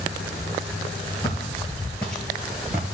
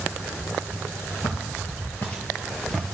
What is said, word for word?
(no speech)